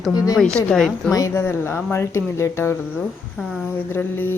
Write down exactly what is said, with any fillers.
ತುಂಬ ಇಷ್ಟ ಆಯಿತು. ಮೈದಾದೆಲ್ಲ ಮಲ್ಟಿ ಮಿಲೆಟ್ ಅವ್ರದ್ದು. ಇದರಲ್ಲಿ